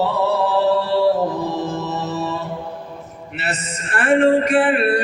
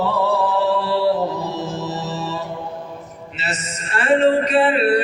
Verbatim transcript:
نسألك